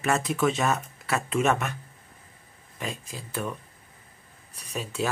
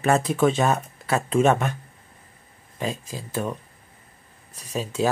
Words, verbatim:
plástico ya captura más. ¿Veis? ciento sesenta